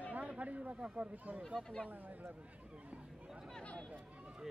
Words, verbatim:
खड़ी कप